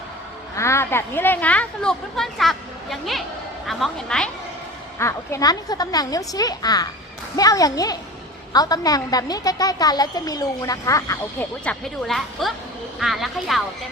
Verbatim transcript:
อ่าแบบนี้เลยนะสรุปเพื่อนๆจับอย่างนี้อ่ามองเห็นไหมอ่าโอเคนะนี่คือตำแหน่งนิ้วชี้อ่าไม่เอาอย่างนี้เอาตำแหน่งแบบนี้ใกล้ๆกันแล้วจะมีรูนะคะอ่าโอเคอุ้ยจับให้ดูแล้วปึ๊บอ่าแล้วเขย่าเต็ม